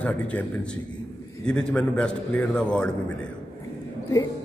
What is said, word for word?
ਸਾਡੀ ਚੈਂਪੀਅਨ ਸੀਗੀ ਜਿਹਦੇ 'ਚ ਮੈਨੂੰ ਬੈਸਟ ਪਲੇਅਰ ਦਾ ਅਵਾਰਡ ਵੀ ਮਿਲਿਆ। ਤੇ